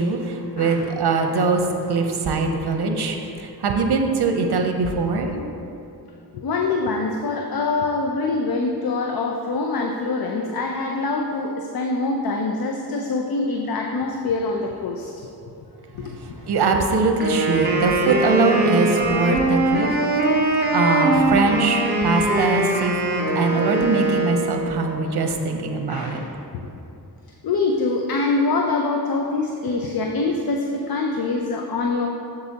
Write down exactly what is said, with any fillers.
with uh, those cliffside village. Have you been to Italy before? Only once for a whirlwind tour of Rome and Florence, I had loved to spend more time just soaking in the atmosphere on the coast. You absolutely should. The food alone is worth the trip. Uh, French, pasta, seafood, and I'm already making myself hungry just thinking about it. Me too. And what about Southeast Asia? Any specific countries on your